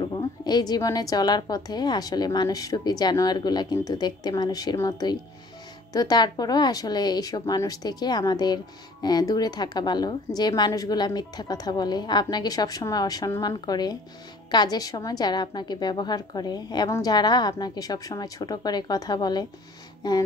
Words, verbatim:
এই জীবনে চলার পথে আসলে মানুষরূপী জানোয়ারগুলা কিন্তু দেখতে মানুষের মতোই, তো তারপরও আসলে এইসব মানুষ থেকে আমাদের দূরে থাকা ভালো। যে মানুষগুলা মিথ্যা কথা বলে, আপনাকে সবসময় অসম্মান করে, কাজের সময় যারা আপনাকে ব্যবহার করে এবং যারা আপনাকে সবসময় ছোট করে কথা বলে,